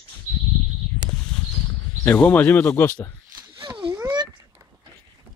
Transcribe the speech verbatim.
Εγώ μαζί με τον Κώστα.